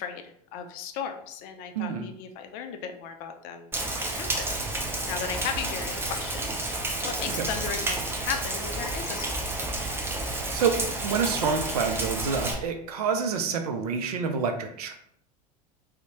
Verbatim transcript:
afraid of storms, and I thought Mhm. maybe if I learned a bit more about them, I might miss it. Now that I have you here, the question, what makes Okay. thunder and lightning happen when there is a storm? So, when a storm cloud builds up, it causes a separation of electric ch-